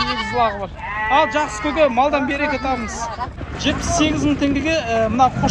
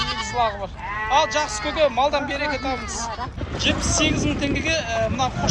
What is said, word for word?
Ал жақсы көке, малдан береке табыңыз. жетпіс сегіз мың теңгеге мына